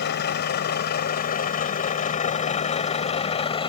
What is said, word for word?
(no speech)